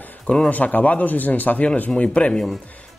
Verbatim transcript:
con unos acabados y sensaciones muy premium.